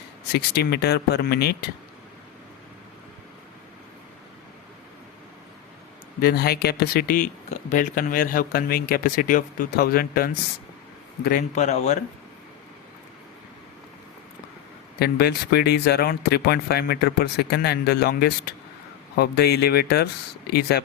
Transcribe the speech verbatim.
sixty meter per minute. Then high capacity belt conveyor have conveying capacity of two thousand tons grain per hour. Then belt speed is around three point five meter per second, and the longest of the elevators is